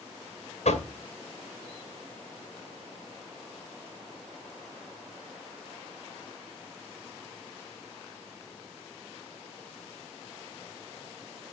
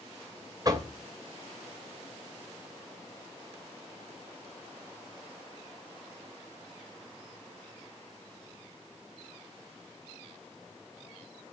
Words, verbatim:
(no speech)